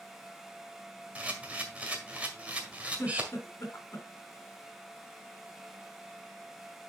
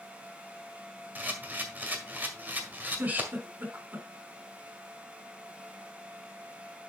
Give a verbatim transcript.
(no speech)